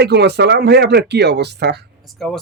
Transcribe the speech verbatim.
ওয়ালাইকুম আসসালাম ভাই, আপনার কি অবস্থা?